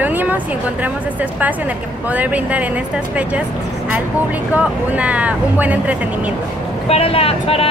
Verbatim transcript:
Reunimos y encontramos este espacio en el que poder brindar en estas fechas al público una, un buen entretenimiento. Para la, para